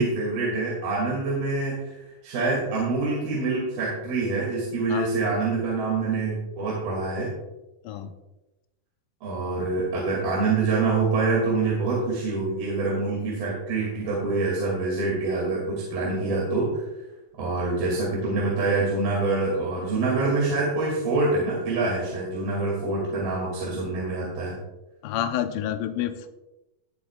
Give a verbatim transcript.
Favourite है। आनंद में शायद अमूल की मिल्क फैक्ट्री है, जिसकी वजह हाँ, से आनंद का नाम मैंने बहुत पढ़ा है। हाँ। और अगर आनंद जाना हो पाया तो मुझे बहुत खुशी होगी, अगर अमूल की फैक्ट्री का कोई ऐसा विजिट या अगर कुछ प्लान किया तो। और जैसा कि तुमने बताया जूनागढ़, और जूनागढ़ में शायद कोई फोर्ट है ना, किला है शायद, जूनागढ़ फोर्ट का नाम अक्सर सुनने में आता है। हाँ, हाँ, जूनागढ़ में